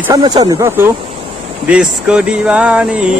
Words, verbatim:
Sana cari kau tu disco divani.